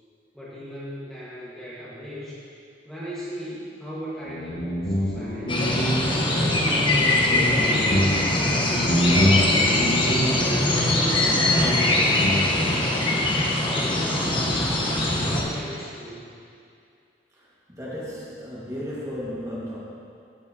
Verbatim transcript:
But even then, I get amazed when I see how a tiny box silently grows into a beautiful plant without any investment. And it's almost like it's dreaming. That is a beautiful uh, thought.